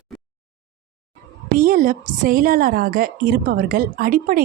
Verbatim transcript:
P L F செயலாளராக இருப்பவர்கள் அடிப்படை